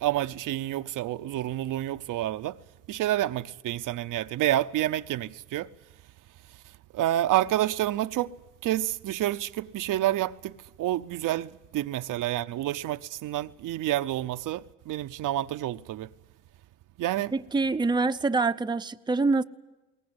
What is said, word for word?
amacı şeyin yoksa, o zorunluluğun yoksa o arada bir şeyler yapmak istiyor insan en nihayetinde. Veyahut bir yemek yemek istiyor. Ee, arkadaşlarımla çok kez dışarı çıkıp bir şeyler yaptık. O güzeldi mesela, yani ulaşım açısından iyi bir yerde olması benim için avantaj oldu tabii. Yani Peki üniversitede arkadaşlıkların nasıl?